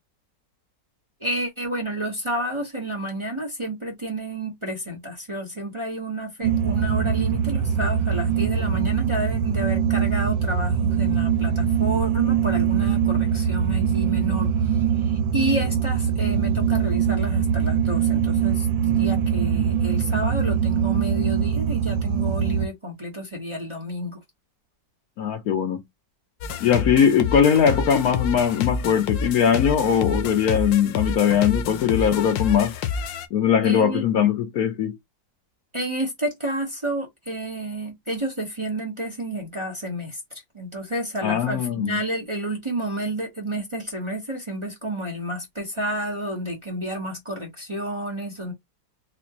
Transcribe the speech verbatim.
Eh, bueno, los sábados en la mañana siempre tienen presentación, siempre hay una, fe- una hora límite, los sábados a las diez de la mañana ya deben de haber cargado trabajos en la plataforma por alguna corrección allí menor. Y estas eh, me toca revisarlas hasta las doce, entonces diría que el sábado lo tengo mediodía y ya tengo libre completo, sería el domingo. Ah, qué bueno. Y así, eh, ¿cuál es la época más, más, más fuerte? ¿Fin de año o, o sería en- a mitad de año? ¿Cuál sería la época con más, donde la gente va En, presentando sus tesis? en este caso, eh, ellos defienden tesis en cada semestre, entonces a la- al Ah, final el, el último mes, de- mes del semestre siempre es como el más pesado, donde hay que enviar más correcciones,